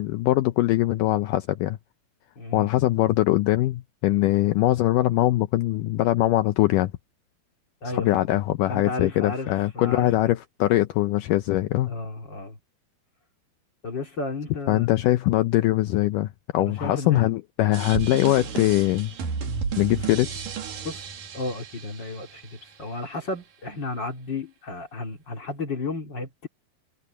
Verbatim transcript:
برضه كل جيم اللي هو على حسب يعني. وعلى مم. حسب برضه اللي قدامي، ان معظم اللي بلعب معاهم بكون بلعب معاهم على طول يعني. ايوه اصحابي على فاهم. القهوة بقى، فانت حاجات زي عارف كده، عارف فكل واحد عارف. عارف طريقته ماشية ازاي. اه. اه اه. طب يسطا انت. فانت شايف هنقضي اليوم ازاي بقى، انا او شايف ان اصلا هن... هنلاقي وقت نجيب فيه لبس؟ بص اه اكيد هنلاقي وقت فيه لبس، او على حسب احنا هنعدي ه- هن... هنحدد اليوم هيبتدي